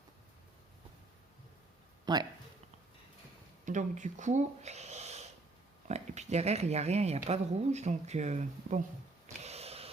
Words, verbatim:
Ouais. Donc du coup, ouais, et puis derrière il n'y a rien, il n'y a pas de rouge, donc euh, bon.